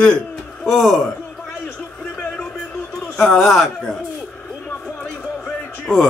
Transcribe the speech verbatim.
Pô! Caraca! Uma bola envolvente. Pô!